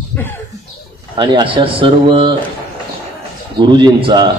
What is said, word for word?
आणि अशा सर्व गुरुजींचा